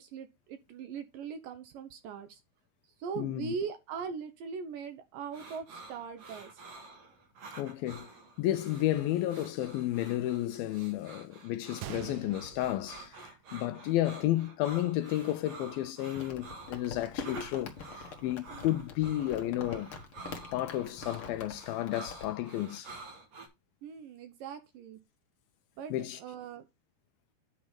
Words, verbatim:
lit- it literally comes from stars. So Hmm. we are literally made out of star dust. Okay. This they are made out of certain minerals and uh, which is present in the stars. But yeah, think coming to think of it, what you're saying is actually true. We could be, uh, you know, part of some kind of stardust particles, Hmm, exactly. But which uh,